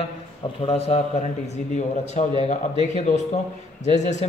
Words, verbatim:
और थोड़ा सा करंट इजीली और अच्छा हो जाएगा। अब देखिए दोस्तों, जैसे जैसे